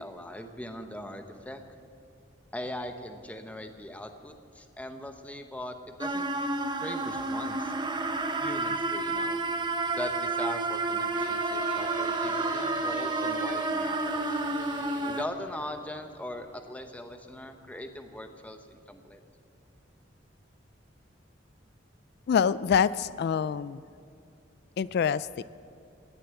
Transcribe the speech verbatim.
alive beyond the artifact. A I can generate the outputs endlessly, but it doesn't crave response. Humans do, you know. That desire for connection, creativity, roles and white matters. Without an audience, or at least a listener, creative work feels incomplete. Well, that's um, interesting.